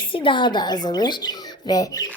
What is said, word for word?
daha da azalır ve